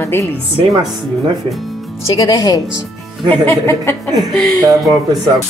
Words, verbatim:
Uma delícia. Bem macio, né, Fê? Chega, derrete. Tá bom, pessoal.